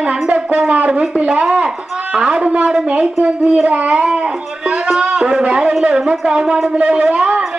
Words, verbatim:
அந்த கோனார் வீட்டுல ஆடு மாடு மேய்த்து ஒரு வேலையில உமக்கு அவமானம் இல்லையா?